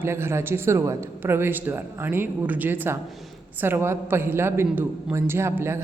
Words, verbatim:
आपल्या घराची सुरुवात, प्रवेशद्वार आणि ऊर्जेचा सर्वात पहिला बिंदू म्हणजे आपल्या